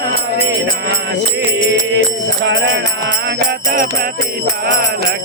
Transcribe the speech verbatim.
विनाशी शरणागत प्रतिपालक